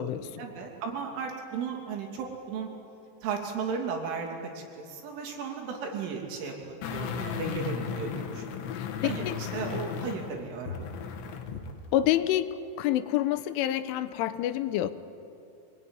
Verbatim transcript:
alıyorsun. Evet ama artık bunu, hani, çok bunun tartışmalarını da verdik açıkçası ve şu anda daha iyi şey yapılabiliyor, dengelenebiliyor diye düşünüyorum. Hayır, Peki işte, o hayır demiyorum. o dengeyi, hani, kurması gereken partnerim diyor